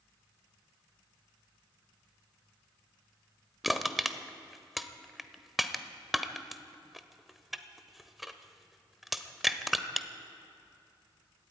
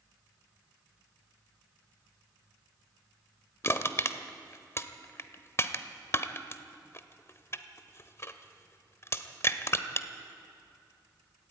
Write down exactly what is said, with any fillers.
(no speech)